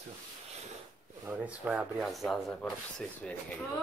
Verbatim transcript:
Agora a gente vai abrir as asas agora pra vocês verem aí.